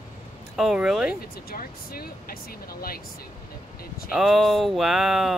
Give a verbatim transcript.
Oh, really? If it's a dark suit, I see him in a light suit. And it, it changes. Oh, wow.